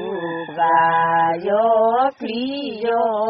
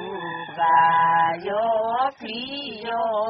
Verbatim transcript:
Gayo Pio